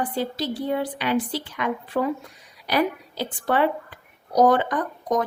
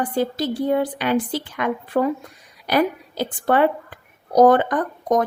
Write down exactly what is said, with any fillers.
safety gears and seek help from an expert or a coach.